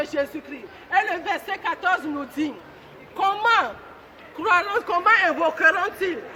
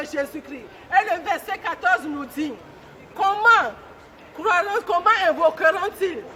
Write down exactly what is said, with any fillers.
Jésus-Christ. Et le verset quatorze nous dit, comment croiront, comment invoqueront-ils